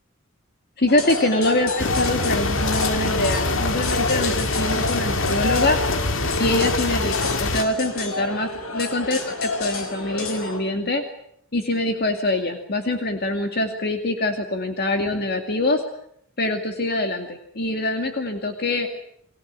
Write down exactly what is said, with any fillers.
Fíjate que no lo había pensado, pero es una buena idea. Simplemente a veces fumo con la nutrióloga y ella sí me dijo, pues te vas a enfrentar más. Le conté el contexto de mi familia y de mi ambiente y sí me dijo eso ella. Vas a enfrentar muchas críticas o comentarios negativos, pero tú sigue adelante. Y también me comentó que